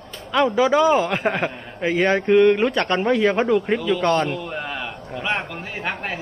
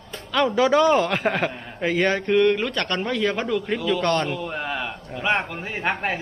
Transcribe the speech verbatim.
เอ้าโดโด้เฮียคือรู้จักกันว่าเฮียเขาดูคลิปอยู่ก่อนส่วนมากคนที่ทักได้